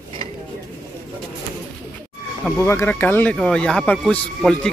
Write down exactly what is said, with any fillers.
अब अगर कल यहाँ पर कुछ पॉलिटिक्स